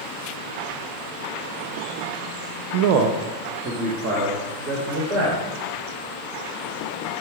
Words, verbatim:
Nor could we file that to the back.